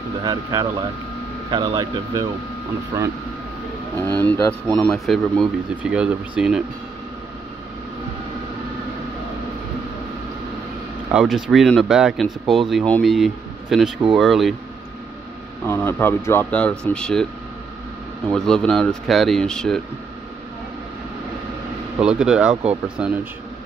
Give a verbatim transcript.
They had a Cadillac, Cadillac DeVille on the front. And that's one of my favorite movies, if you guys ever seen it. I was just reading the back, and supposedly homie finished school early. I don't know, I probably dropped out of some shit and was living out of his caddy and shit. But look at the alcohol percentage.